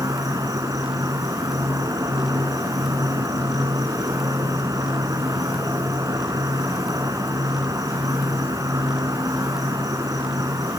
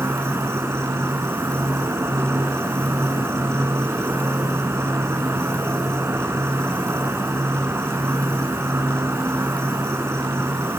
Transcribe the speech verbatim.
(no speech)